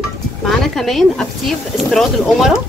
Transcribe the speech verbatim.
معانا كمان اكتيف استيراد الامراء